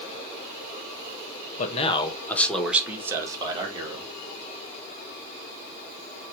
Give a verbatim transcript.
But now, a slower speed satisfied our hero.